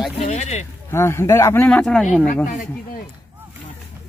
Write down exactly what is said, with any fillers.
हाँ, अपने माछ मारने को